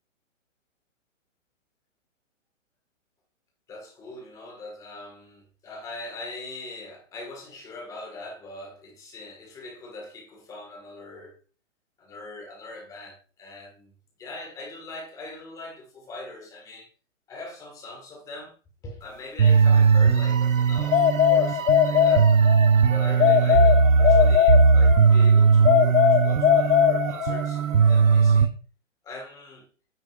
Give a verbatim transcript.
That's cool. You know that um I I I wasn't sure about that, but it's uh, it's really cool that he could found another another another band. And yeah, I, I do like I do like the Foo Fighters. I mean, I have some songs of them. Uh, maybe I haven't heard like the full album or something like that, but I really like them. Actually, if I could be able to to go to one of their concerts, it would be amazing. I'm